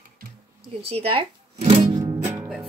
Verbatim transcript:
You can see there. But